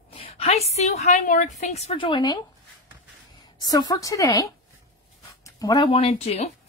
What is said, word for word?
Hi, Sue. Hi, Morg. Thanks for joining. So for today, what I want to do